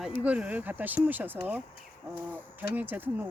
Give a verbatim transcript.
이거를 갖다 심으셔서 어, 경영자 등록